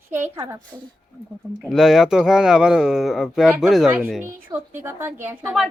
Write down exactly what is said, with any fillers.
সেই খারাপ করি গরম কেন লা এত খান আবার পেট ভরে যাবে না সত্যি কথা গ্যাস তোমার